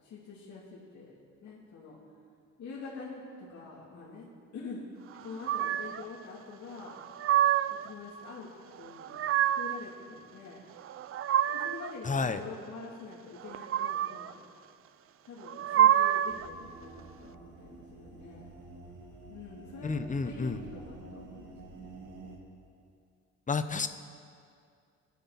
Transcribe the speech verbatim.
集中しやすいってね、その夕方とかまあね、この後の勉強終わった後が友達と会うっていうのが作られてるので、それまでに終わらせないといけないと思うと、多分集中できてると思うんですよね。うん、それうんうんうん。まあ確か